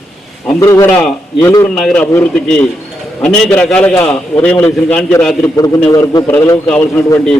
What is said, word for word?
అందరూ కూడా ఏలూరు నగర అభివృద్ధికి అనేక రకాలుగా ఉదయం లేచిన కాంచి రాత్రి పడుకునే వరకు ప్రజలకు కావాల్సినటువంటి